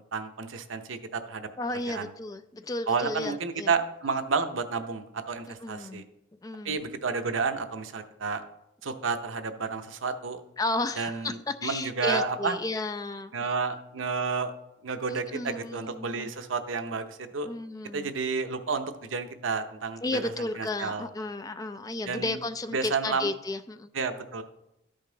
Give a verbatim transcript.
Tentang konsistensi kita terhadap Oh iya pekerjaan. betul, betul Awalnya betul kan ya, mungkin iya. kita semangat banget buat nabung atau investasi, Mhm, tapi mhm. begitu ada godaan atau misal kita suka terhadap barang sesuatu Oh, dan temen juga iya apa, sih, iya. nge nge ngegoda kita gitu untuk beli Mhm. sesuatu yang bagus itu, kita Mmm. jadi lupa untuk tujuan kita tentang Iya kebebasan betul Kak, finansial. heeh heeh, iya Dan budaya konsumtif kebiasaan tadi lam itu ya, mhm. iya betul.